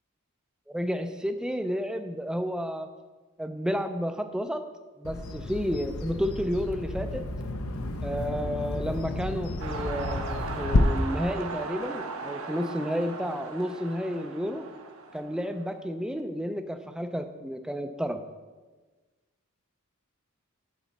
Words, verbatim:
رجع السيتي لعب هو بيلعب خط وسط، بس في في بطولة اليورو اللي فاتت آه لما كانوا في في النهائي تقريبا، او في نص النهائي بتاع نص نهائي اليورو، كان لعب باك يمين لان كارفاخال كان كان اتطرد.